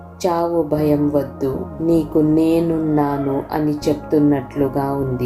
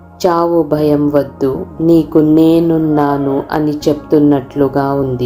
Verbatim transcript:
చావు భయం వద్దు, నీకు నేనున్నాను అని చెప్తున్నట్లుగా ఉంది.